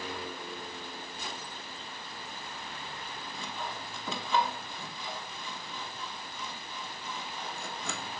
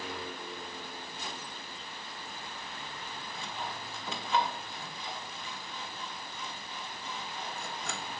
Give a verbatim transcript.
(no speech)